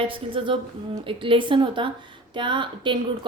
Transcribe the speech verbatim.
life स्किलचा जो एक lesson होता त्या टेन गुड